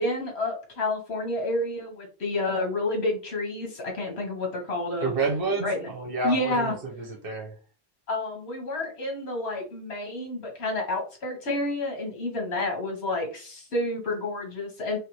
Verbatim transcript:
in up California area with the, uh, really big trees. I can't think of what they're called, The uh, redwoods? right now. Oh, yeah, I've always Yeah. wanted to visit there. Um, we weren't in the, like, main, but kinda outskirts area, and even that was, like, super gorgeous, and